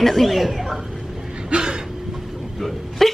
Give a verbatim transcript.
Definitely move. Good.